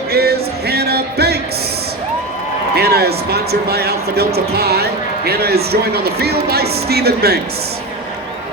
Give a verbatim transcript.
Is Hannah Banks. Hannah is sponsored by Alpha Delta Pi. Hannah is joined on the field by Stephen Banks.